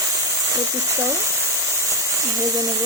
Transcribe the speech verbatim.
এই পিসটাও ভেজে নেব।